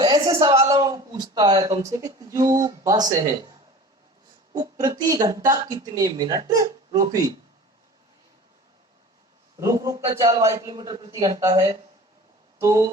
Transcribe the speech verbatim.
ऐसे सवालों में पूछता है तुमसे कि जो बस है वो प्रति घंटा कितने मिनट रुकी, रुक रुक कर चाल बाई किलोमीटर प्रति घंटा है तो